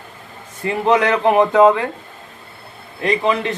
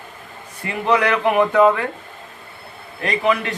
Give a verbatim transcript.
Symbol এরকম হতে হবে। এই কন্ডিশন